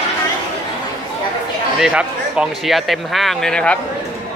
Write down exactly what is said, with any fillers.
นี่ครับกองเชียร์เต็มห้างเลยนะครับ